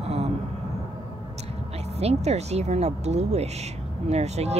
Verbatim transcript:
Um, I think there's even a bluish, and there's a yellow.